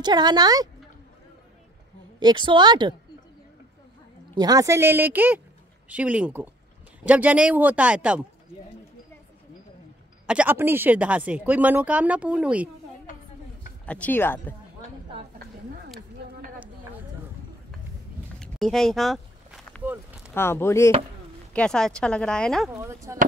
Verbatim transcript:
चढ़ाना है एक सौ आठ यहाँ से ले लेके शिवलिंग को जब जनेऊ होता है तब। अच्छा, अपनी श्रद्धा से कोई मनोकामना पूर्ण हुई, अच्छी बात है। है यहाँ हाँ बोलिए, कैसा अच्छा लग रहा है ना? बहुत अच्छा लग